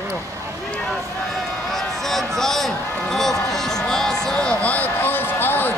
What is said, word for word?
achtzehn sein, auf die Straße, weit aus, out!